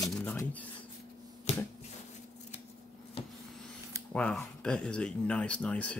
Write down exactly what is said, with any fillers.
Nice. Okay. Wow, that is a nice, nice hit.